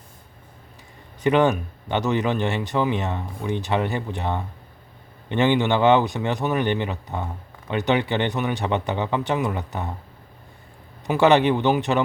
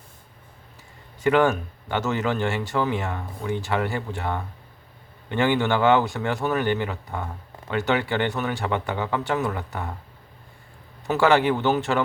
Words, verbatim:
실은 나도 이런 여행 처음이야. 우리 잘 해보자. 은영이 누나가 웃으며 손을 내밀었다. 얼떨결에 손을 잡았다가 깜짝 놀랐다. 손가락이 우동처럼